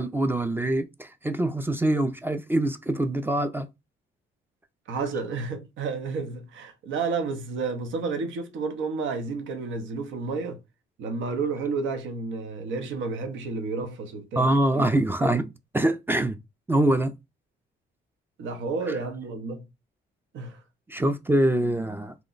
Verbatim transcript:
الأوضة ولا إيه؟ قالت له الخصوصية ومش عارف إيه، مسكته واديته علقة. حصل. لا لا، بس مصطفى غريب شفته برضه، هم عايزين كانوا ينزلوه في الميه لما قالوا له حلو ده عشان القرش ما بيحبش اللي بيرفص وبتاع. آه أيوه أيوه. هو ده. ده حوار يا عم والله. شفت